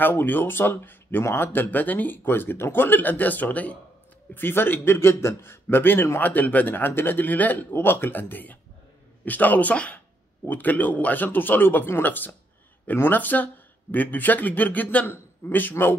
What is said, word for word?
حاول يوصل لمعدل بدني كويس جدا. وكل الانديه السعوديه في فرق كبير جدا ما بين المعدل البدني عند نادي الهلال وباقي الانديه. اشتغلوا صح وتكلموا، وعشان توصلوا يبقى في منافسه. المنافسه بشكل كبير جدا مش موجود.